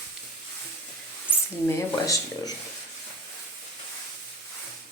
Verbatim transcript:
silmeye başlıyorum.